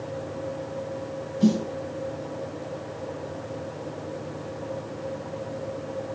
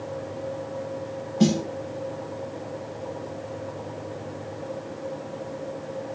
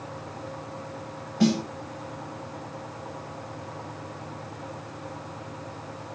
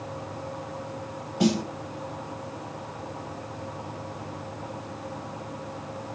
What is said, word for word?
(no speech)